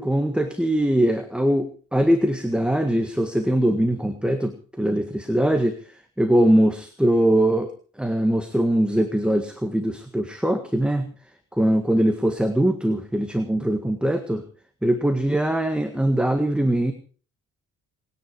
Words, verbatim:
Conta que a, o- a eletricidade, se você tem um domínio completo pela eletricidade, igual mostrou, ah, mostrou uns episódios que eu vi do Super Choque, né? Quando, quando ele fosse adulto, ele tinha um controle completo, ele podia andar livremente.